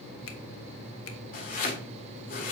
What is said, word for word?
(no speech)